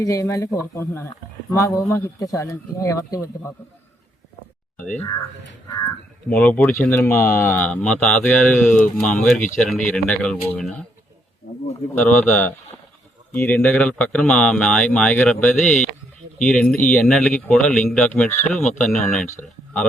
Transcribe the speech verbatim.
చేయమని కోరుకుంటున్నాను. మా గో మాకు ఇస్తే చాలండి, ఎవరికి వద్దు మాకు. అది మొలగపూడి చెందిన మా మా తాతగారు మా అమ్మగారికి ఇచ్చారండి ఈ రెండు ఎకరాల భూమిన. తర్వాత ఈ రెండు ఎకరాల పక్కన మా మా ఆయగారు అబ్బాయిది ఈ రెండు ఈ ఎన్నేళ్ళకి కూడా లింక్ డాక్యుమెంట్స్ మొత్తం అన్నీ ఉన్నాయండి సార్.